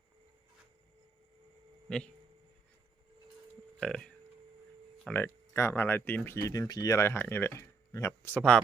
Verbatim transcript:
นี่เอออะไรกล้ามอะไรตีนผีตีนผีอะไรหักนี่แหละนี่ครับสภาพ